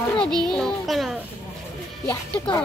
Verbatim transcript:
നോക്കണം